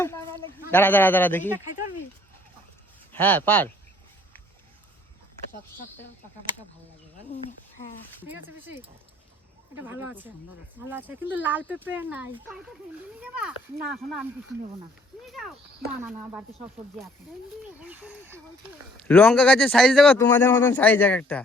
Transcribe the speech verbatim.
দাঁড়া দাঁড়া দাঁড়া দেখি। হ্যাঁ পার। পাকা পাকা ভালো লাগে। হ্যাঁ ঠিক আছে বেশি। এটা ভালো আছে, ভালো আছে, কিন্তু লাল পেঁপে নাই। না এখন আমি কিছু নেবো না। না না না বাড়িতে সব সবজি আছে। লঙ্কা গাছের সাইজ দেখো তোমাদের মতন সাইজ এক একটা।